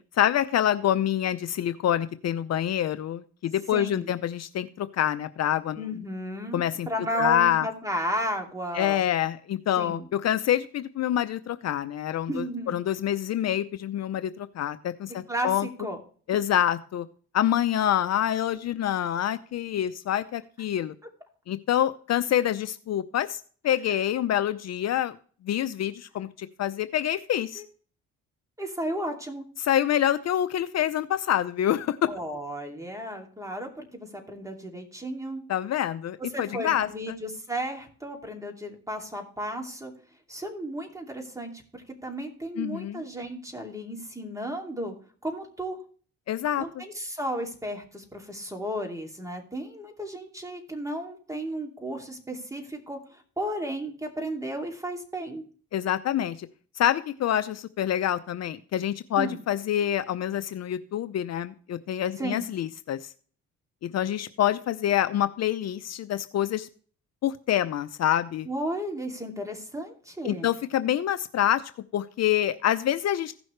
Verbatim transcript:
Sabe aquela gominha de silicone que tem no banheiro? Que depois de um Sim. tempo a gente tem que trocar, né, pra água não Uhum. começa a Pra não infiltrar. vazar água. É, então, Sim. eu cansei de pedir para o meu marido trocar, né, eram do foram dois meses e meio pedindo para o meu marido trocar, até que um O certo ponto clássico. exato. "Amanhã", "Ai, hoje não", "Ai, que isso", "Ai, que aquilo". Então, cansei das desculpas, peguei um belo dia, vi os vídeos como que tinha que fazer, peguei e fiz. E saiu ótimo. Saiu melhor do que o que ele fez ano passado, viu. Olha, claro, porque você aprendeu direitinho. Tá vendo? E Você foi de foi no graça. vídeo certo, aprendeu dire passo a passo. Isso é muito interessante, porque também tem muita Uhum. gente ali ensinando como tu. Não Exato. tem só espertos professores, né, tem muita gente que não tem um curso específico, porém que aprendeu e faz bem. Exatamente. Sabe o que que eu acho super legal também? Que a gente pode Hum. fazer, ao menos assim no YouTube, né, eu tenho as minhas Sim. listas. Então a gente pode fazer a uma playlist das coisas por tema, sabe. Olha, isso é interessante. Então fica bem mais prático, porque às vezes a gente